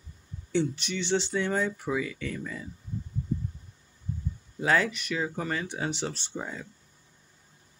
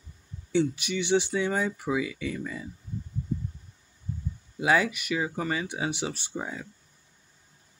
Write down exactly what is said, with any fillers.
In Jesus' name I pray, amen. Like, share, comment, and subscribe.